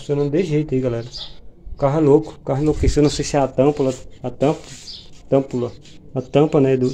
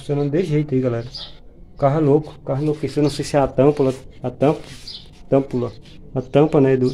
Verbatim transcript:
Funcionando desse jeito aí, galera. Carro louco, carro louco. Se eu não fechar a tampa, a tampa, tampa, a tampa, né, do,